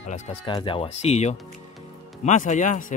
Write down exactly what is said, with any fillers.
a las cascadas de Aguacillo. Más allá se